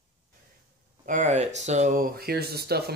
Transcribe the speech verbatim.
Alright, so here's the stuff I'm